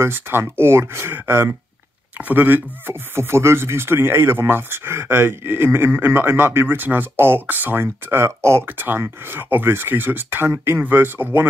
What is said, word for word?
first time, or um, For, the, for, for those of you studying A-level maths, uh, it, it, it might be written as arcsine, uh, arctan of this case. So it's tan inverse of one